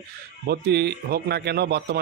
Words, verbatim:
ভর্তি হোক না কেন বর্তমান